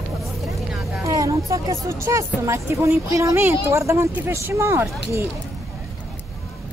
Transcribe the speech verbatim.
Eh, non so che è successo, ma è tipo un inquinamento, guarda quanti pesci morti.